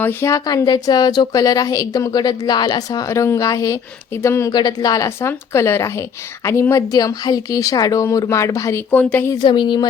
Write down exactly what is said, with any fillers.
ह्या कांद्याचा जो कलर आहे एकदम गडद लाल असा रंग आहे, एकदम गडद लाल असा कलर आहे आणि मध्यम हलकी शाडो मुरमाड भारी कोणत्याही जमिनीमध्ये